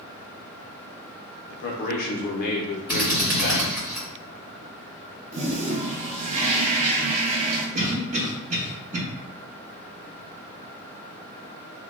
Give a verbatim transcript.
Preparations were made with great success.